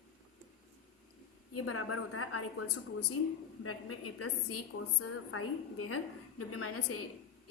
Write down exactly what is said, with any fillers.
ये बराबर होता है are equals to to C bracket में ए प्लस सी कोस फाइव वे है डब्ल्यू माइनस ए